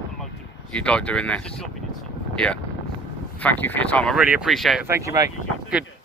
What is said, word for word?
the motor. You like doing this? It's a job in itself. Yeah. Thank you for your time. I really appreciate it. Thank you, mate. Good.